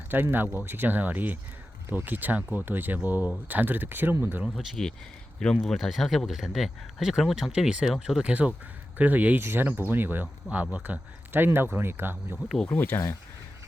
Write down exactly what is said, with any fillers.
짜증나고 직장생활이 또 귀찮고 또 이제 뭐 잔소리 듣기 싫은 분들은 솔직히 이런 부분을 다시 생각해 보게 될 텐데, 사실 그런 건 장점이 있어요. 저도 계속 그래서 예의주시하는 부분이고요. 아, 뭐 약간 짜증나고 그러니까 또 그런 거 있잖아요.